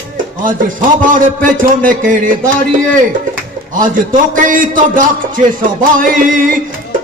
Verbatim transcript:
আজ সবার পেছনে কেড়ে দাঁড়িয়ে আজ তোকেই তো ডাকছে সবাই।